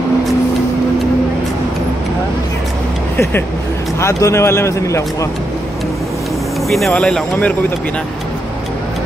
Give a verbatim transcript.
हाथ धोने वाले में से नहीं लाऊंगा, पीने वाला ही लाऊंगा, मेरे को भी तो पीना है।